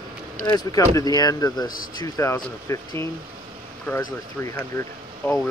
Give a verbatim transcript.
As we come to the end of this two thousand fifteen Chrysler three hundred, all